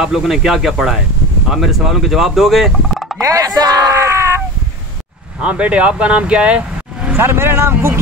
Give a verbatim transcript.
आप लोगों ने क्या क्या पढ़ा है? आप मेरे सवालों के जवाब दोगे? Yes sir. हाँ बेटे, आपका नाम क्या है? सर मेरा नाम